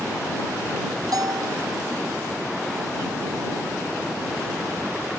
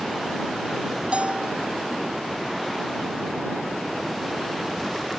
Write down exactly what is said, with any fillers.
(no speech)